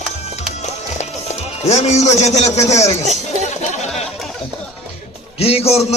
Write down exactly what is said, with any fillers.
Hem Hugo Centelep Fete veriniz. Giyin koordinatı.